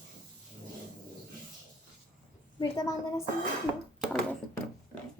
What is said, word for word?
Bir de benden esin yok mu? Olur.